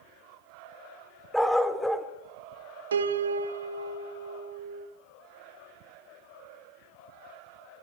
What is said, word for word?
(no speech)